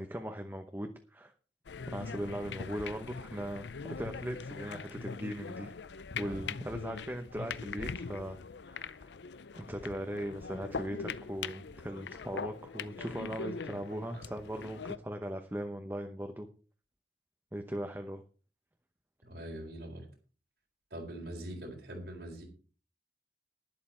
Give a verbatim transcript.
كم واحد موجود مع سبيل اللعبة موجودة برضه. احنا كده فليكس اللي هي حتة الجيمنج دي، والألذ حاجة فين انت قاعد في البيت، ف انت هتبقى رايق مثلا قاعد في بيتك وتكلم صحابك وتشوفوا ألعاب اللي بتلعبوها. ساعات برضه ممكن تتفرج على أفلام أونلاين برضه، دي بتبقى حلوة. هواية جميلة برضه. طب المزيكا، بتحب المزيكا؟